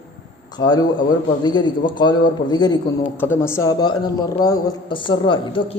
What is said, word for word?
ഖാലു അവർ പ്രതികരിക്കുക ഖാലു അവർ പ്രതികരിക്കുന്നു ഖദ് മസ്സ ആബാഅന അൽ-ളറാ വസ്സറാ ഇതൊക്കെ